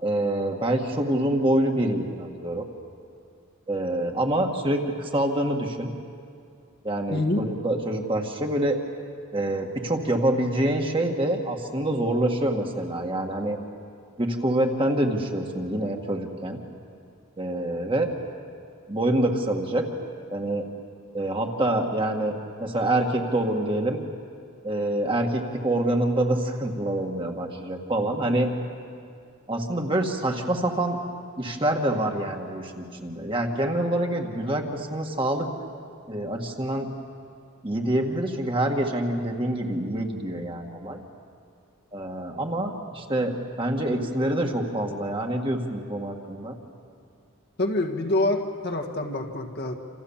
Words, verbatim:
Eee, belki çok uzun boylu biriydim hatırlıyorum. Eee, ama sürekli kısaldığımı düşün. Hı Yani hı. çocukla, çocuklaştıkça böyle e, birçok yapabileceğin şey de aslında zorlaşıyor mesela. Yani hani güç kuvvetten de düşüyorsun yine çocukken. E, ve boyun da kısalacak. Yani e, hatta yani mesela erkek de olun diyelim. E, erkeklik organında da sıkıntılar olmaya başlayacak falan. Hani aslında böyle saçma sapan işler de var yani bu işin içinde. Yani genel olarak evet, güzel kısmını sağlık e, açısından iyi diyebiliriz. Çünkü her geçen gün dediğin gibi iyiye gidiyor yani olay. Ee, ama işte bence eksileri de çok fazla ya. Ne diyorsun bu konu hakkında? Tabii bir de o taraftan bakmak lazım.